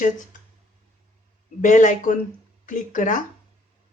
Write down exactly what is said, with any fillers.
bell icon click करा